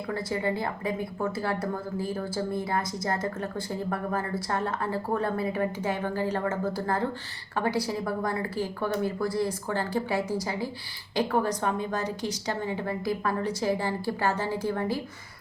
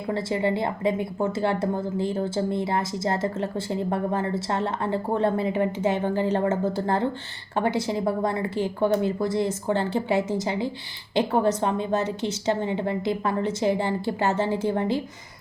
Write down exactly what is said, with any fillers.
లేకుండా చూడండి, అప్పుడే మీకు పూర్తిగా అర్థమవుతుంది. ఈరోజు మీ రాశి జాతకులకు శని భగవానుడు చాలా అనుకూలమైనటువంటి దైవంగా నిలబడబోతున్నారు. కాబట్టి శని భగవానుడికి ఎక్కువగా మీరు పూజ చేసుకోవడానికి ప్రయత్నించండి. ఎక్కువగా స్వామివారికి ఇష్టమైనటువంటి పనులు చేయడానికి ప్రాధాన్యత ఇవ్వండి.